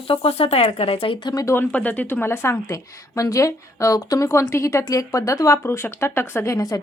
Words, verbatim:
तो कसा तयार करायचा इथं मी दोन पद्धती तुम्हाला सांगते, म्हणजे तुम्ही कोणतीही त्यातली एक पद्धत वापरू शकता टक्स घेण्यासाठी.